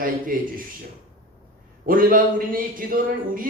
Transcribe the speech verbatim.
있게 해주십시오. 오늘 밤 우리는 이 기도를 우리